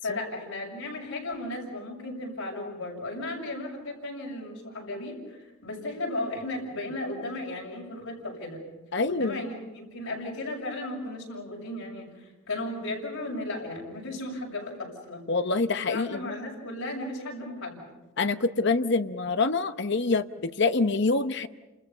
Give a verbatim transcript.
فلا احنا بنعمل حاجة مناسبة ممكن تنفع لهم برضه، اي نعم بيعملوا حاجات تانية اللي مش محجبين، بس احنا بقى احنا بقينا قدام يعني ايه في الخطة كده قدام ايوه. عينيهم. يمكن قبل كده فعلا ما كناش موجودين، يعني كانوا بيعتبروا ان لا يعني ما فيش محجبات اصلا، والله ده بيتعاملوا حقيقي. مع الناس كلها ان مش حد محجب. انا كنت بنزل مع رنا، هي بتلاقي مليون